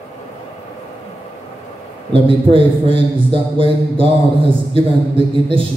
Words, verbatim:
Let me pray, friends, that when God has given the initiative